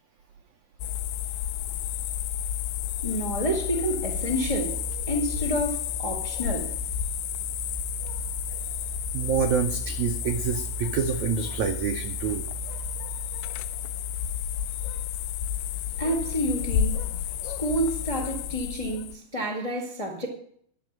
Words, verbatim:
Knowledge become essential instead of optional. Modern cities exist because of industrialization too. Absolutely. Schools started teaching standardized subject